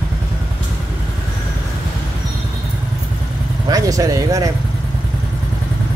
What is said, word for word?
Máy như xe điện đó anh em.